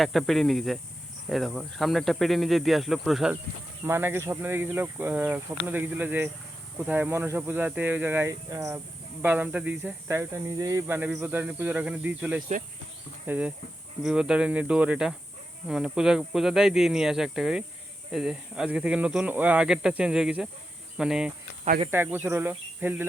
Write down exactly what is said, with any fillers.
একটা পেড়ে নিয়ে যায়। এই দেখো সামনে একটা পেড়ে নিজে দিয়ে আসলো প্রসাদ। মা নাকি স্বপ্ন দেখেছিল স্বপ্ন দেখেছিল যে কোথায় মনসা পূজাতে ওই জায়গায় বাদামটা দিয়েছে, তাই ওটা নিজেই মানে বিপদতারিণী পূজার ওখানে দিয়ে চলে এসছে। এই যে বিপদতারিণী ডোর, এটা মানে পূজা পূজা দেয় দিয়ে নিয়ে আসে একটা করে। এই যে আজকে থেকে নতুন, আগেরটা চেঞ্জ হয়ে গেছে, মানে আগেরটা এক বছর হলো ফেল দিলাম।